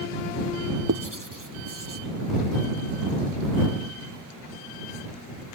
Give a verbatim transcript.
(no speech)